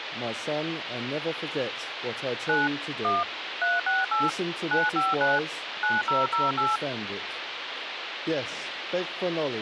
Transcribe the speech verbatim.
My son, and never forget what I tell you to do. Listen to what is wise and try to understand it. Yes, beg for knowledge.